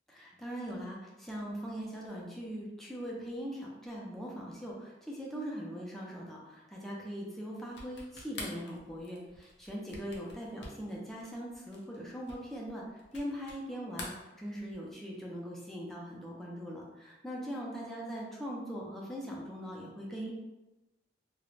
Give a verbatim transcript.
当然有啦，像方言小短剧、趣味配音挑战、模仿秀，这些都是很容易上手的。大家可以自由发挥，气氛也很活跃。选几个有代表性的家乡词或者生活片段，边拍边玩，真实有趣，就能够吸引到很多关注了。那这样大家在创作和分享中呢，也会更